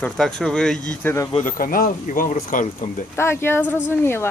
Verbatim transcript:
Так що ви йдіть на водоканал і вам розкажуть там де. Так, я зрозуміла.